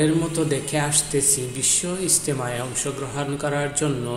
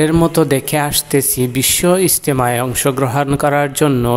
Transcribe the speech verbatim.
এর মতো দেখে আসতেছি বিশ্ব ইজতেমায় অংশগ্রহণ করার জন্য।